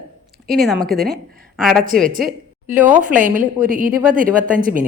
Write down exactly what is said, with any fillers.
ഇനി നമുക്കിതിനെ അടച്ച് വെച്ച് ലോ ഫ്ലെയിമിൽ ഒരു ഇരുപത് ഇരുപത്തഞ്ച് മിനിറ്റ്